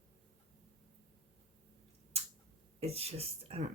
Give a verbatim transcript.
it's just, I don't know.